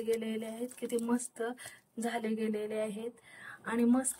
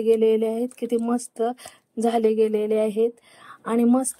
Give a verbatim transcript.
गेलेले आहेत, किती मस्त झाले गेलेले आहेत आणि मस्त